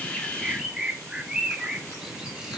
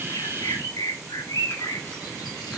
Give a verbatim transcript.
(no speech)